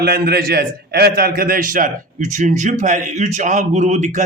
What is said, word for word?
değerlendireceğiz. Evet arkadaşlar, üçüncü üç A grubu dikkat